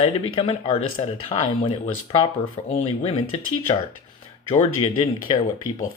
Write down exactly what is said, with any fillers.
decided to become an artist at a time when it was proper for only women to teach art. Georgia didn't care what people